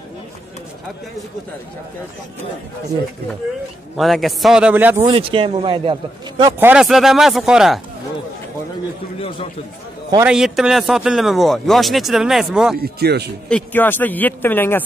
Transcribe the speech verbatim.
Chapkangizni ko'taring, chapkangiz tushdi. kilo. Mana aka savdo bo'lyapti, o'n uch ga ham bo'lmaydi deyapti. Yo'q, qora sizlardan emasmi qora? Yo'q, qora yetti million sotildi. Qora yetti million sotildimi bu? Yoshi nechida bilmaysiz bu? ikki yoshi. ikki yoshda yetti millionga